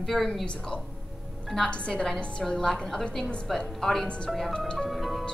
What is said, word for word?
Very musical. Not to say that I necessarily lack in other things, but audiences react particularly